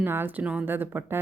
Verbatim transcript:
ਨਾਲ ਚੁਣਾਉਣ ਦਾ ਦੁਪੱਟਾ